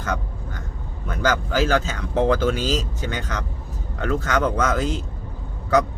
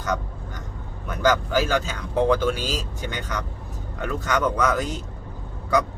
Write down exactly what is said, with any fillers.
ครับเหมือนแบบเอ้ยเราแถมโปรตัวนี้ใช่ไหมครับลูกค้าบอกว่าเอ้ยก็